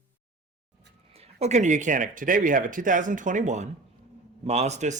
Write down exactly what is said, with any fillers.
Welcome to Ucanic. Today we have a two thousand twenty-one Mazda